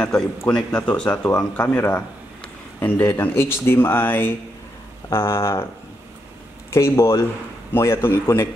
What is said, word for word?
naka-connect na to sa ato ang camera, and then ang H D M I uh, cable mo yatong i-connect